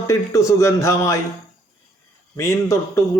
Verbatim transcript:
തൊട്ടിട്ടു സുഗന്ധമായി, മീൻ തൊട്ടു